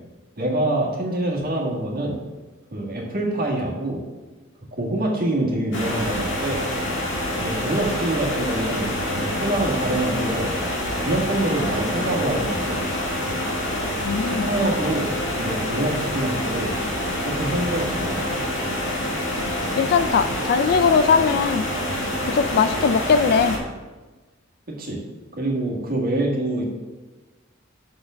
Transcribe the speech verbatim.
내가 텐진에서 찾아본 거는 그 애플파이하고 그 고구마 튀김이 되게 유명한 거 같은데 그 고구마 튀김 같은 거는 콜라랑 달아가지고 기념품으로 다 생각을 하거든요. 하나도 고구마 튀김인데 조금 힘들었어요. 괜찮다. 간식으로 사면 계속 맛있게 먹겠네. 그치? 그리고 그 외에도